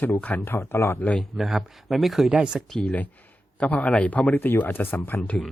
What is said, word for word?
ฉลูขันถอดตลอดเลยนะครับมันไม่เคยได้สักทีเลยก็เพราะอะไรเพราะมฤตยูอาจจะสัมพันธ์ถึง